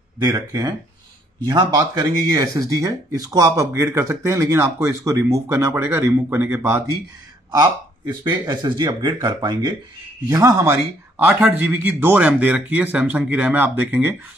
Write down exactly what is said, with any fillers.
दे रखे हैं। यहां बात करेंगे, ये एसएसडी है, इसको आप अपग्रेड कर सकते हैं, लेकिन आपको इसको रिमूव करना पड़ेगा। रिमूव करने के बाद ही आप इस पे एसएसडी अपग्रेड कर पाएंगे। यहां हमारी आठ आठ जीबी की दो रैम दे रखी है, सैमसंग की रैम है, आप देखेंगे